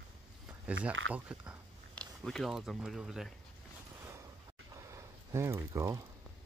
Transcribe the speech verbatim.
Is that bucket? Look at all of them right over there. There we go.